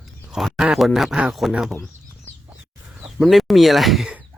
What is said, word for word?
ขอห้าคนนะครับห้าคนนะครับผมมันไม่มีอะไร